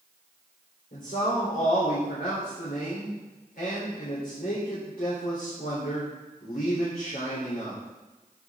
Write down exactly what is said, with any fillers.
In solemn awe we pronounce the name, and in its naked, deathless splendor, leave it shining up.